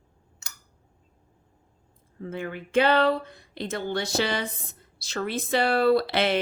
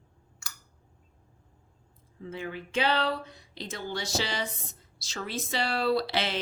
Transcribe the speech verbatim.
There we go. A delicious chorizo, a